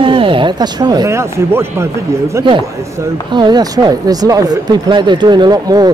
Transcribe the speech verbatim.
Yeah, that's right. They actually watch my videos anyway, yeah. so... Oh, that's right. There's a lot of people out there doing a lot more